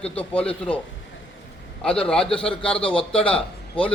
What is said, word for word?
ಪೊಲೀಸರು ಆದರೆ ರಾಜ್ಯ ಸರ್ಕಾರದ ಒತ್ತಡ